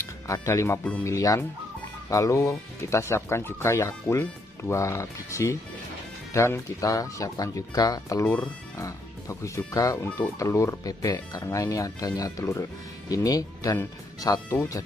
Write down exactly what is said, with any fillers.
ada lima puluh milian. Lalu kita siapkan juga Yakult dua biji, dan kita siapkan juga telur. Nah, bagus juga untuk telur bebek karena ini adanya telur ini dan satu jadi